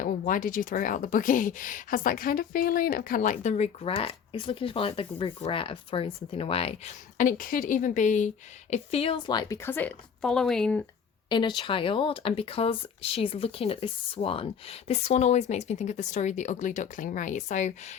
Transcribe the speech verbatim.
or why did you throw out the boogie, has that kind of feeling of kind of like the regret. It's looking for like the regret of throwing something away. And it could even be, it feels like because it's following inner child, and because she's looking at this swan, this swan always makes me think of the story of the ugly duckling, right? So